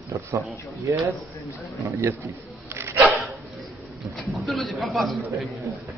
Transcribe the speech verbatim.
doctor. Yes. No, yes, please.